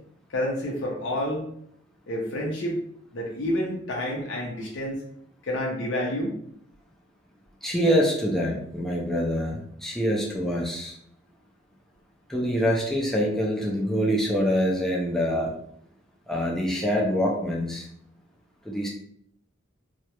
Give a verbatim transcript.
currency for all, a friendship that even time and distance cannot devalue. Cheers to that, my brother. Cheers to us. To the rusty cycle, to the goalie sodas, and uh, uh, the shared Walkmans, to the